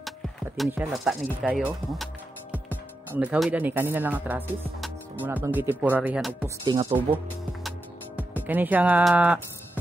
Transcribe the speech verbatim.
Pati ni siya lata nagi kayo. Oh. Ang naghawid ani kanina lang atrasis. So muna tong gitipurarihan og posting nga tubo. Kani siya nga